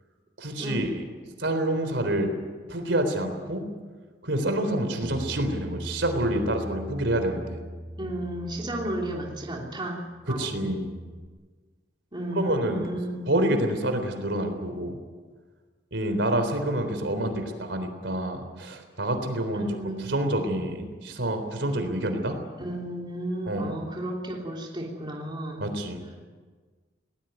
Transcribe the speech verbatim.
음. 굳이 쌀농사를 포기하지 않고 그냥 쌀농사만 주구장창 지으면 되는 거지. 시장 논리에 따라서 원래 포기를 해야 되는데. 음 시장 논리에 맞지가 않다. 그치. 그러면은 음. 버리게 되는 쌀은 계속 늘어날 거고 이 나라 세금은 계속 엄한데 계속 나가니까 나 같은 경우는 쪼끔 음. 부정적인 시선 부정적인 의견이다? 음. 어 어. 그렇게 볼 수도 있구나. 맞지.